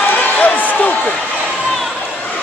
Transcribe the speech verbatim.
That was stupid.